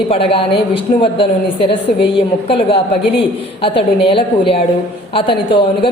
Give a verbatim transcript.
పడగానే విష్ణువర్ధనుని శిరస్సు వెయ్యి ముక్కలుగా పగిలి అతడు నేలకూలాడు. అతనితో అనుగ